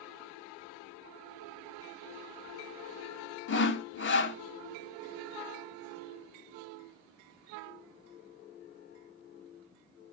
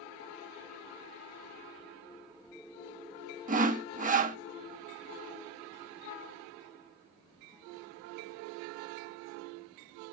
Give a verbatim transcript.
(no speech)